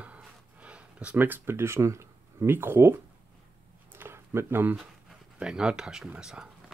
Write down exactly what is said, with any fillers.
das Maxpedition Mikro mit einem Wenger Taschenmesser.